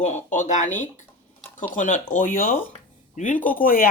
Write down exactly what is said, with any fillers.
organic coconut oil, real cocoa